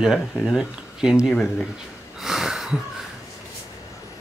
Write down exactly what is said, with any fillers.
যায়, সেজন্য চেন দিয়ে বেঁধে রেখেছি।